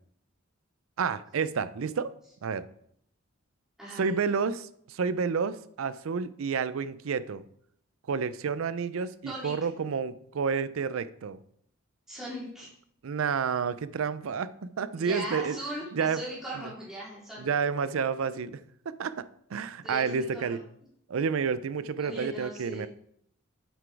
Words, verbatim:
Ah, esta, ¿listo? A ver. Soy Ajá. veloz, soy veloz, azul y algo inquieto. Colecciono anillos y corro Sonic. como un cohete recto. Sonic. No, qué trampa. Sí, Ya, este, azul, azul ya, y corro. ya, Ya, ya Sonic. demasiado fácil. Soy A ver, azul y listo, corro. Cari. Oye, me divertí mucho, pero ahorita Oye, ya tengo no, que irme. sí.